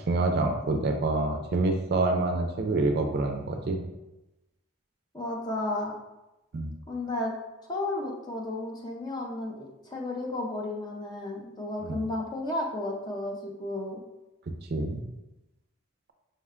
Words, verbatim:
중요하지 않고 내가 재밌어 할 만한 책을 읽어보라는 거지. 맞아. 음. 근데 처음부터 너무 재미없는 이- 책을 읽어버리면은 너가 음. 금방 포기할 것 같아가지고. 그치.